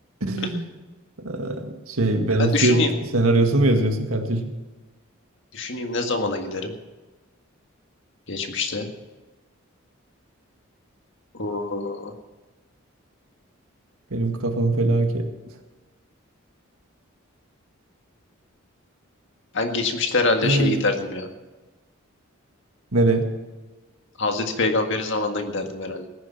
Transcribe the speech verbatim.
Ee, şey Ben Battlefield düşüneyim. senaryosu mu yazıyorsun kardeşim? Düşüneyim ne zamana giderim geçmişte. Hmm, Benim kafam felaket. Ben geçmişte herhalde şeye giderdim ya. Nereye? Hazreti Peygamber'in zamanına giderdim herhalde.